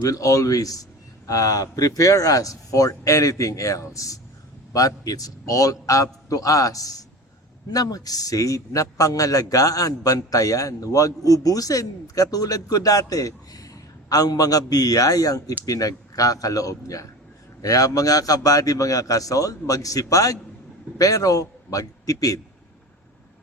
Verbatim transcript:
will always uh, prepare us for anything else. But it's all up to us na mag-save, na pangalagaan, bantayan, huwag ubusin katulad ko dati ang mga biyayang ipinagkakaloob niya. Kaya mga kabady, mga kasol, magsipag pero magtipid.